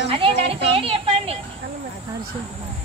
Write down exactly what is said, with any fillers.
అదే దాని పేరు చెప్పండి.